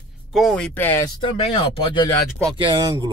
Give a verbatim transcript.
com I P S também, ó, pode olhar de qualquer ângulo.